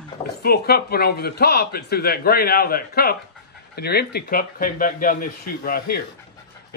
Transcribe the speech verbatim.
This full cup went over the top, it threw that grain out of that cup, and your empty cup came back down this chute right here.